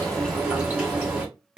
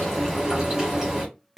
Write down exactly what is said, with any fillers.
(no speech)